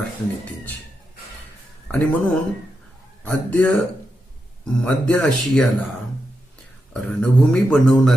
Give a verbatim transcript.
राष्ट्रनेत्यांची. आणि म्हणून आद्य मध्य आशियाला रणभूमी बनवणार